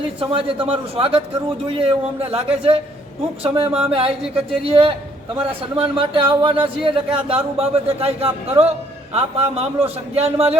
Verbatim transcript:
દલિત સમાજે તમારું સ્વાગત કરવું જોઈએ એવું અમને લાગે છે. ટૂંક સમયમાં અમે આઈજી કચેરીએ તમારા સન્માન માટે આવવાના છીએ કે આ દારૂ બાબતે કાંઈ કામ કરો. આપ આ મામલો સંજ્ઞાનમાં લો.